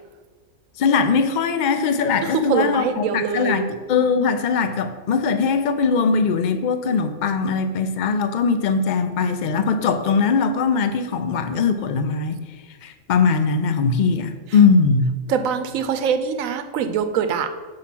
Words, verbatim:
สลัดไม่ค่อยนะคือสลัดก็คือว่าเราผลไม้อย่างเอาผักเดียวเลยสลัดเออผักสลัดกับมะเขือเทศก็ไปรวมไปอยู่ในพวกขนมปังอะไรไปซะเราก็มีจำแจมไปเสร็จแล้วพอจบตรงนั้นเราก็มาที่ของหวานก็คือผลไม้ประมาณนั้นนะของพี่อ่ะอืมแต่บางทีเขาใช้อันนี่นะกรีกโยเกิร์ตอะ